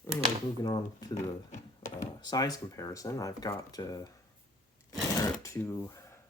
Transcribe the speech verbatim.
Anyways, moving on to the uh, size comparison, I've got uh, compared to